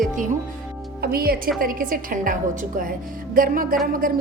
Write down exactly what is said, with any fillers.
देती हूँ। अभी ये अच्छे तरीके से ठंडा हो चुका है। गर्मा गर्म अगर